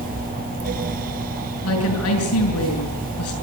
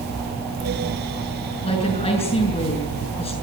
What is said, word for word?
like an icy wave.